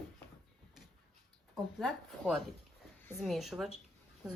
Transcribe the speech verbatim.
В комплект входить змішувач